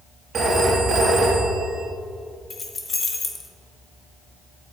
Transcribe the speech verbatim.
(no speech)